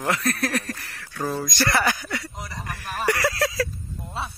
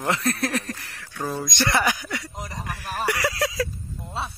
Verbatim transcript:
Rusak. Oh, udah masalah. Bolas.